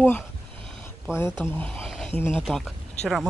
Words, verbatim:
Поэтому именно так. Вчера мы